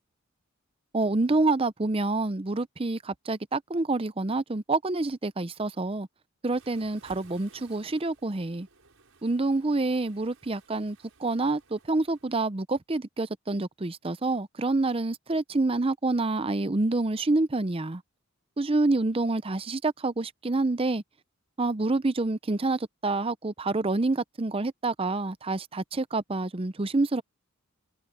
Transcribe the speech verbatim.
어 운동하다 보면 무릎이 갑자기 따끔거리거나 좀 뻐근해질 때가 있어서 그럴 때는 바로 멈추고 쉬려고 해. 운동 후에 무릎이 약간 붓거나 또 평소보다 무겁게 느껴졌던 적도 있어서 그런 날은 스트레칭만 하거나 아예 운동을 쉬는 편이야. 꾸준히 운동을 다시 시작하고 싶긴 한데 아 무릎이 좀 괜찮아졌다 하고 바로 러닝 같은 걸 했다가 다시 다칠까 봐 좀 조심스럽